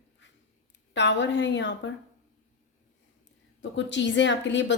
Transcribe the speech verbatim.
tower है यहाँ पर, तो कुछ चीज़ें आपके लिए